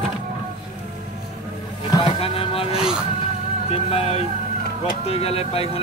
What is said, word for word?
পায়খানা আমার এই চেম্বার রক্ত গেলে পায়খানা